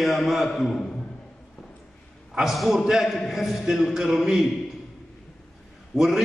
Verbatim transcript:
ماتوا. عصفور تاكل حفة القرميد والريح